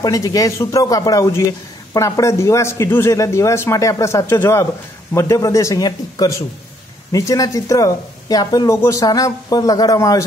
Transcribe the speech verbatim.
આપણની જગ્યાએ સૂત્રક કાપડ આવવું જોઈએ, પણ આપણે દેવાસ કીધું છે એટલે દેવાસ માટે આપણે સાચો જવાબ મધ્યપ્રદેશ અહીંયા ટીક કરશું। નીચેના ચિત્ર એ આપેલ લોગો શાના પર લગાડવામાં આવે છે?